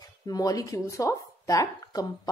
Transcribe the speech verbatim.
molecules of that compound.